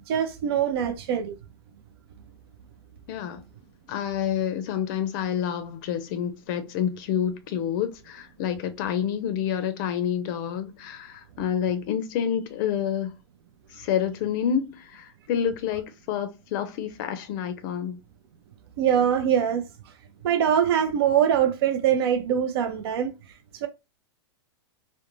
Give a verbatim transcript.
just know naturally. Yeah. I sometimes I love dressing pets in cute clothes, like a tiny hoodie or a tiny dog, uh, like instant uh, serotonin. They look like a fluffy fashion icon. Yeah, yes. My dog has more outfits than I do sometimes. So